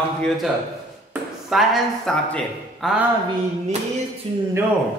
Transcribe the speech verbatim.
Computer science subject. Ah, we need to know